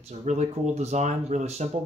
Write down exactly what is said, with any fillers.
It's a really cool design, really simple